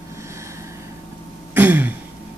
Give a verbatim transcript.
(no speech)